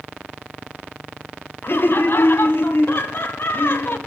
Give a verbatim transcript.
(no speech)